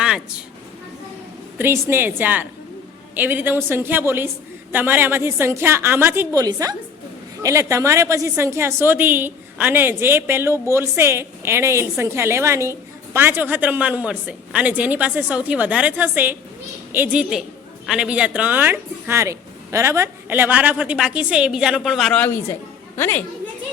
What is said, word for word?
પાંચ, ત્રીસને ચાર, એવી રીતે હું સંખ્યા બોલીશ. તમારે આમાંથી સંખ્યા આમાંથી જ બોલીશ. હા, એટલે તમારે પછી સંખ્યા શોધી અને જે પહેલું બોલશે એણે એ સંખ્યા લેવાની. પાંચ વખત રમવાનું મળશે અને જેની પાસે સૌથી વધારે થશે એ જીતે અને બીજા ત્રણ હારે. બરાબર? એટલે વારાફરતી બાકી છે એ બીજાનો પણ વારો આવી જાય. હે ને?